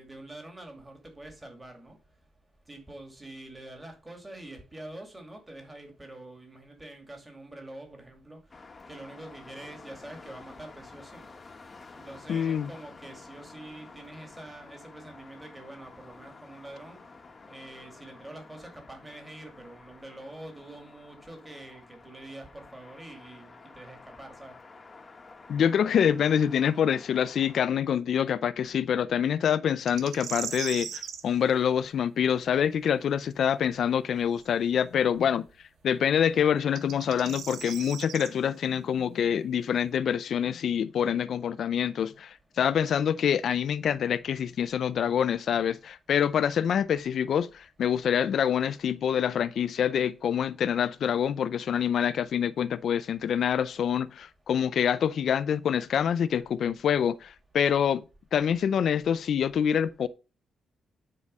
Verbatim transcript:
de un ladrón a lo mejor te puedes salvar, ¿no? Tipo, si le das las cosas y es piadoso, ¿no? Te deja ir, pero imagínate en caso de un hombre lobo, por ejemplo, que lo único que quiere es, ya sabes que va a matarte, sí o sí. Entonces mm. es como que sí o sí tienes esa, ese presentimiento de que, bueno, por lo menos con un ladrón, eh, si le entrego las cosas capaz me deje ir, pero un hombre lobo dudo mucho que, que tú le digas por favor y, y te dejes escapar, ¿sabes? Yo creo que depende, si tienes, por decirlo así, carne contigo, capaz que sí, pero también estaba pensando que aparte de hombre, lobos y vampiros, ¿sabes qué criaturas estaba pensando que me gustaría? Pero bueno, depende de qué versión estamos hablando, porque muchas criaturas tienen como que diferentes versiones y por ende comportamientos. Estaba pensando que a mí me encantaría que existiesen los dragones, ¿sabes? Pero para ser más específicos, me gustaría dragones tipo de la franquicia de cómo entrenar a tu dragón, porque son animales que a fin de cuentas puedes entrenar, son como que gatos gigantes con escamas y que escupen fuego. Pero también siendo honesto, si yo tuviera el poder